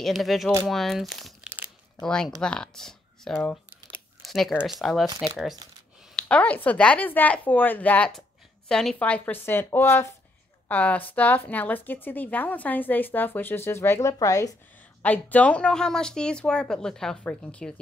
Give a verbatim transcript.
individual ones like that. So Snickers, I love Snickers. All right, so that is that for that seventy-five percent off uh, stuff. Now let's get to the Valentine's Day stuff, which is just regular price. I don't know how much these were, but look how freaking cute